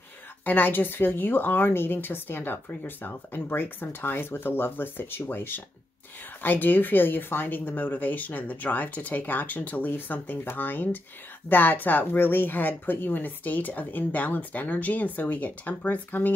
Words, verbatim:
And I just feel you are needing to stand up for yourself and break some ties with a loveless situation. I do feel you finding the motivation and the drive to take action, to leave something behind that uh, really had put you in a state of imbalanced energy. And so we get Temperance coming